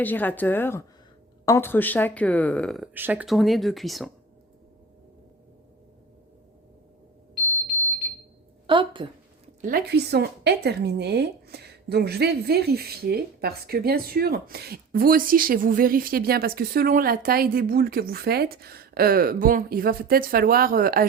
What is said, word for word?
réfrigérateur entre chaque, euh, chaque tournée de cuisson. Hop, la cuisson est terminée. Donc je vais vérifier, parce que bien sûr, vous aussi chez vous, vérifiez bien, parce que selon la taille des boules que vous faites, euh, bon, il va peut-être falloir euh,